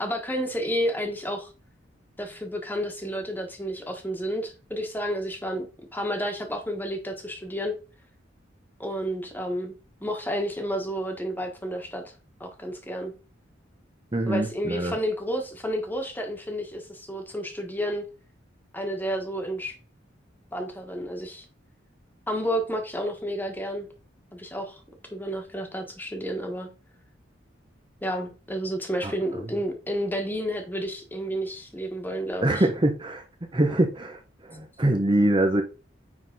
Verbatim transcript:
Aber Köln ist ja eh eigentlich auch dafür bekannt, dass die Leute da ziemlich offen sind, würde ich sagen. Also ich war ein paar Mal da, ich habe auch mir überlegt, da zu studieren und ähm, mochte eigentlich immer so den Vibe von der Stadt auch ganz gern. Weil es Mhm, irgendwie ja. von den Groß, von den Großstädten, finde ich, ist es so zum Studieren eine der so entspannteren. Also ich, Hamburg mag ich auch noch mega gern. Habe ich auch drüber nachgedacht, da zu studieren, aber ja, also so zum Beispiel in, in, in Berlin hätte, würde ich irgendwie nicht leben wollen, glaube ich. Berlin, also